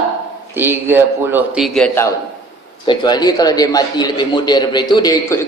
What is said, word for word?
tiga puluh tiga tahun. Kecuali kalau dia mati lebih muda daripada itu, dia ikut